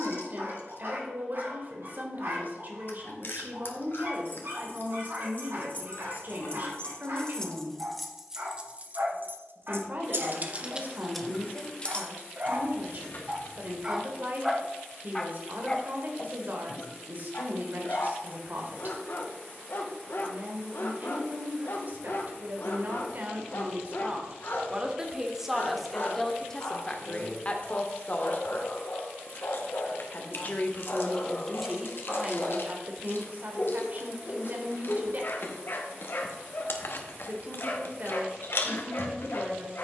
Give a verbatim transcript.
Eric will often sometimes situations she voluntarily is almost immediately exchanged for matrimony. In private life, he was kind of music, art, and literature, but in public life, he was autocratic as a czar and sternly righteous as a prophet. And then, when anything you expect, it was a knockdown and a stop. One of them paid sawdust in a delicatessen factory at twelve dollars per. Had the jury performed their duty, finally had the painful satisfaction of condemning him to death. The convict fell, and he